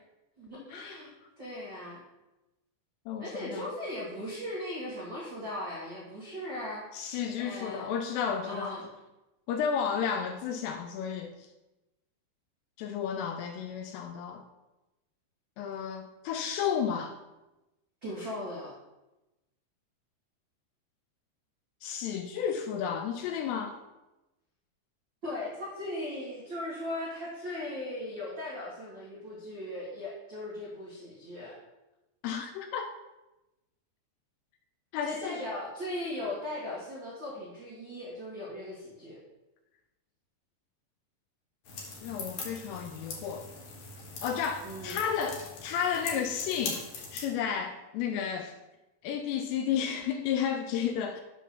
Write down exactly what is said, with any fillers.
对呀，而且周迅也不是那个什么出道呀，也不是，戏剧出道，我知道，我知道，嗯，我在往两个字想，所以这是我脑袋第一个想到的。呃，他瘦吗？挺瘦的，喜剧出道，你确定吗？对，他最就是说他最有代表性的一部剧，也就是这部喜剧。最代他是表最有代表性的作品之一，就是有这个喜剧。让我非常疑惑。哦，这样，嗯，他的他的那个姓是在那个 A B C D E F G 的